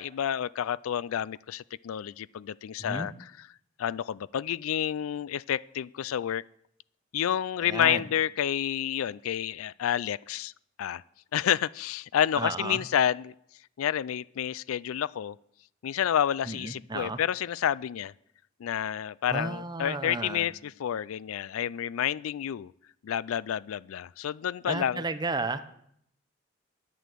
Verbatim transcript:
Iba or kakatuwang gamit ko sa technology pagdating sa Mhm. ano ko ba, pagiging effective ko sa work, yung Ayan. reminder kay yun, kay Alex, ah, ano kasi Oo. minsan kunyari may may schedule ako, minsan nawawala sa Mm, isip ko, eh, oo. pero sinasabi niya na parang thir thirty minutes Ah. before ganyan, "I am reminding you blah, blah, blah, blah, blah." So dun pa Ah, lang talaga, ah.